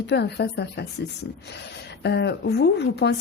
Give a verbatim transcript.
peu un face-à-face ici. Euh, vous, vous pensez